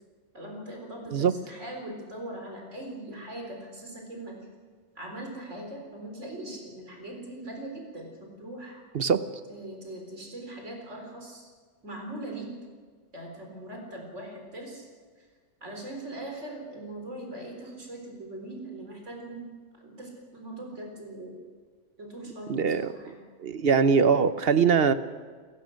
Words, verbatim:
لمّا تبقى متوتر بالضبط. تحاول تدوّر على أي حاجة تحسسك إنك عملت حاجة، ما بتلاقيش، لإن الحاجات دي غالية جدًا، فبتروح بالضبط. ت ت تشتري حاجات أرخص معمولة ليك ك كمرتب واحد ترس، علشان في الآخر الموضوع يبقى إيه، تاخد شوية الدوبامين اللي محتاجهم، تفتح الموضوع بجد يطول شرحه د بصراحة يعني. يعني آه، خلّينا